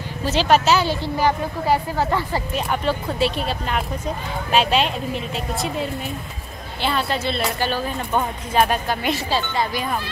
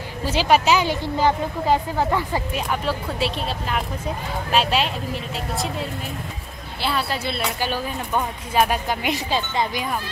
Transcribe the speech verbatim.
मुझे पता है, लेकिन मैं आप लोग को कैसे बता सकती हूँ, आप लोग खुद देखिएगा अपने आँखों से। बाय बाय, अभी मिलते हैं कुछ ही देर में। यहाँ का जो लड़का लोग है ना बहुत ही ज़्यादा कमेंट करता है। अभी हम